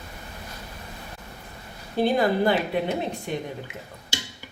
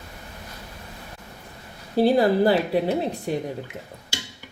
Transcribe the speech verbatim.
ഇനി നന്നായിട്ട് തന്നെ മിക്സ് ചെയ്തെടുക്കുക.